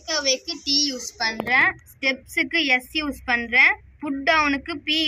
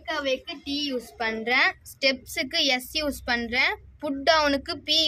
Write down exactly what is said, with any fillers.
டேக்அவேக்கு T use பண்றேன், ஸ்டெப்ஸுக்கு S use பண்றேன், put டவுனுக்கு பி